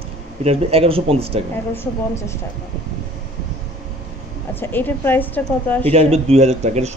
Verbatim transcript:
এটা আসবে এগারোশো পঞ্চাশ টাকা। এগারোশো পঞ্চাশ টাকা। আচ্ছা এটার প্রাইসটা কত আসবে? এটা আসবে দুই হাজার টাকা। এটা